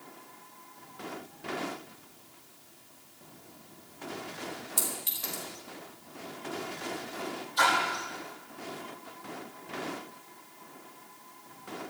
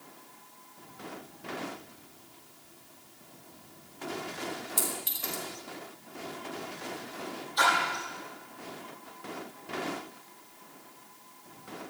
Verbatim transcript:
(no speech)